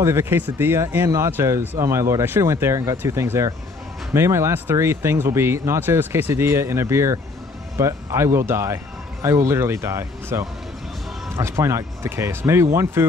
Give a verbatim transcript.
Oh, they have a quesadilla and nachos. Oh my lord, I should have went there and got two things there. Maybe my last three things will be nachos, quesadilla, and a beer, but I will die. I will literally die. So that's probably not the case. Maybe one food.